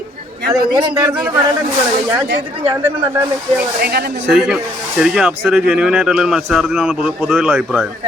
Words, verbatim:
ശരിക്കും ശരിക്കും അപ്സര ജെന്യുവൻ ആയിട്ടുള്ള ഒരു മത്സരാർത്ഥി എന്നാണ് പൊതുവെയുള്ള അഭിപ്രായം.